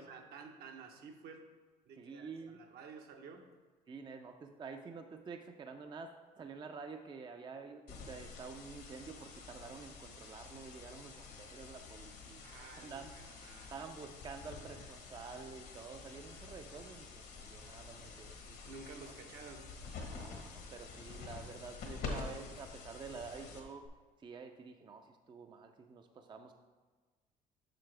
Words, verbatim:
O sea, tan, tan así fue de sí. que hasta la radio salió. Sí, no te, ahí sí no te estoy exagerando nada. Salió en la radio que había estado un incendio porque tardaron en controlarlo. Llegaron los bomberos, la policía. Andan, estaban buscando al responsable y todo. Salieron un chorro de cosas. Nunca los cacharon. Pero sí, la verdad, a pesar de la edad y todo, sí, sí dije, no, sí estuvo mal, sí nos pasamos.